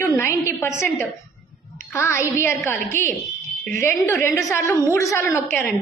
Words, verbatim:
To ninety percent ఆ IVR కాల్కి రెండు రెండు సార్లు మూడు సార్లు నొక్కారంట.